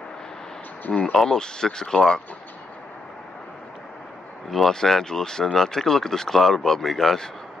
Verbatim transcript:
almost six o'clock in Los Angeles, and uh, take a look at this cloud above me, guys.